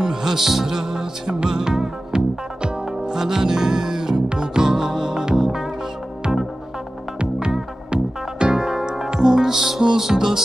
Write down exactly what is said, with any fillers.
Hasret ben alanır bugar onsuz da